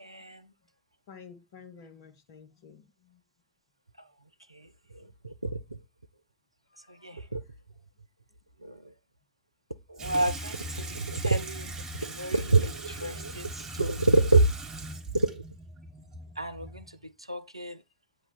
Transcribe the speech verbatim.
And Fine, fine, very much. Thank you. oh, okay. So yeah, we are going to be telling a very interesting story, and we're going to be talking.